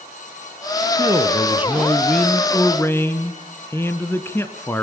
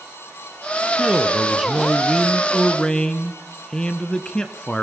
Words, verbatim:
Still there was no wind or rain, and the campfire